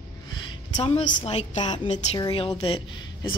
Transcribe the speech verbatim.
It's almost like that material that is